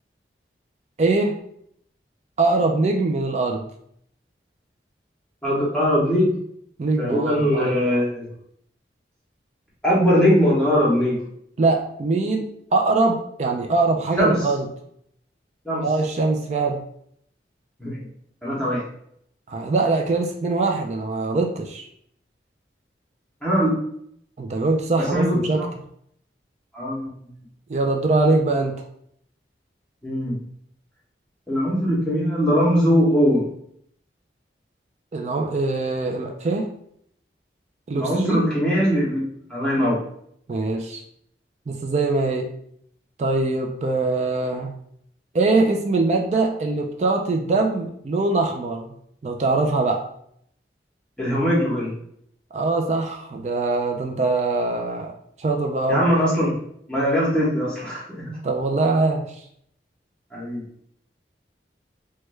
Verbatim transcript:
ايه اقرب نجم من الارض؟ أقرب أقرب نجم نجم تقريبا. اه الارض. آه، أكبر نجم ولا أقرب نجم؟ لا، مين اقرب، يعني اقرب حاجه شمس. للارض. اه شمس. الشمس فعلا. ثلاثة واحد. آه، لا لا، كده لسه اتنين واحد، انا ما غلطتش. أنا انت جاوبت صح بس أنا بس كنت مش صح. اكتر. آه. يلا الدور عليك بقى انت. مم. العنصر الكيميائي اللي رمزه O. العم... ايه ال- ايه العنصر الاكسجين. الكيميائي اللي الله ينور. ماشي، لسه زي ما هي. طيب آه، ايه اسم المادة اللي بتعطي الدم لون احمر، لو تعرفها بقى؟ الهيموجلوبين. اه صح، ده ده انت شاطر بقى يا عم أهو. أنا أصلا مجال طبي أصلا. طب والله عاش. حبيبي.